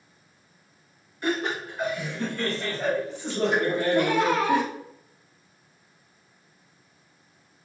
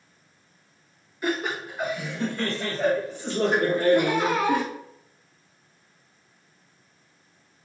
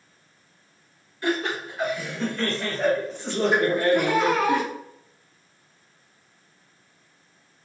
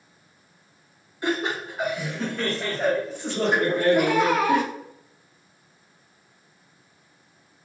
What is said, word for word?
Sus lo creo que hay, no, hombre.